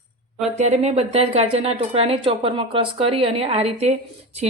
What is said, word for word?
અત્યારે મેં બધા જ ગાજરના ટુકડાને ચોપરમાં ક્રશ કરી અને આ રીતે